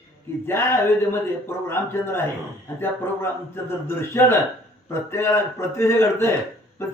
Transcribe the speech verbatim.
की ज्या अयोध्येमध्ये प्रभू रामचंद्र आहे आणि त्या प्रभू रामचंद्र दर्शन प्रत्येकाला प्रत्यक्ष घडतंय.